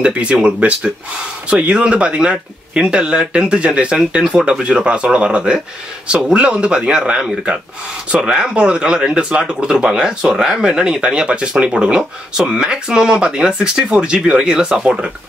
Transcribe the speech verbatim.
இந்த பிசி உங்களுக்கு best. So இது வந்து பாத்தீங்கன்னா இன்டெல்ல tenth generation ten four double zero ப்ராசரோட வர்றது. ஸோ உள்ள வந்து பாத்தீங்கன்னா ரேம் இருக்காது. ஸோ ரேம் போடுறதுக்கான ரெண்டு ஸ்லாட் கொடுத்துருப்பாங்க. ஸோ ரேம் வேணா நீங்க தனியா பர்ச்சேஸ் பண்ணி போட்டுக்கணும். ஸோ மேக்ஸிமமா பாத்தீங்கன்னா சிக்ஸ்டி ஃபோர் ஜிபி வரைக்கும் இதுல சப்போர்ட் இருக்கு.